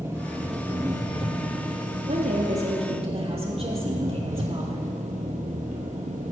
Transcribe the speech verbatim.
One day Elizabeth came to the house of Jessie, David's father.